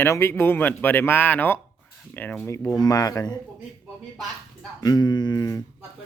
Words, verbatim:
น้องบิ๊กบูมเหมือนบ่ได้มาเนาะแม่น้องบิ๊กบูมมากันบ่มีบ่มีบัตรอืม